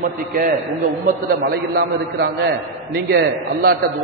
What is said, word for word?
உம்மத்திக்க உங்க உம்மத்துல மழை இல்லாம இருக்கிறாங்க, நீங்க அல்லாஹ்ட்ட